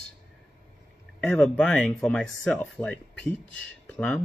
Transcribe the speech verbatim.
ever buying for myself, like peach, plum,